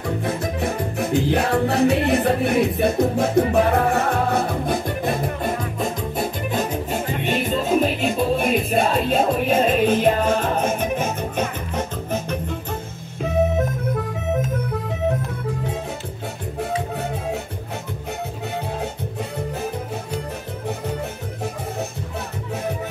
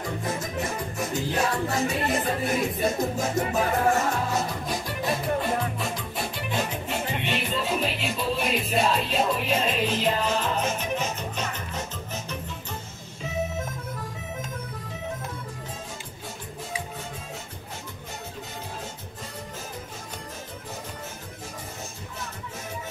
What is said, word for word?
Yaman izadili se tumba tumbara Izo kumai polícia ya oya ya